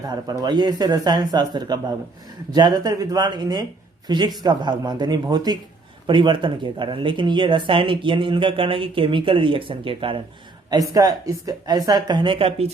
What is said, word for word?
आधार पर हुआ। ये इसे रसायन शास्त्र का भाग, ज्यादातर विद्वान इन्हें फिजिक्स का भाग मानते हैं, भौतिक परिवर्तन के कारण, लेकिन ये रासायनिक यानी इनका कहना है कि केमिकल रिएक्शन के कारण। इसका इसका ऐसा कहने का पीछे